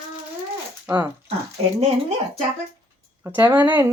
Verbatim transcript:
ആ എണ്ണ എണ്ണ അച്ചാക്ക അച്ചാമനെ